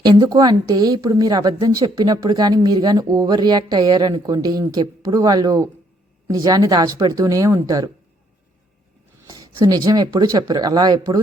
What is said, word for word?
ఎందుకు అంటే ఇప్పుడు మీరు అబద్ధం చెప్పినప్పుడు కానీ మీరు కానీ ఓవర్ రియాక్ట్ అయ్యారనుకోండి, ఇంకెప్పుడు వాళ్ళు నిజాన్ని దాచిపెడుతూనే ఉంటారు. సో నిజం ఎప్పుడు చెప్పరు, అలా ఎప్పుడు